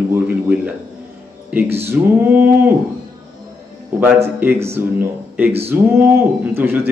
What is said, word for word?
Gros vil là. Exou. Ou pas dire exou non. Exou, on toujours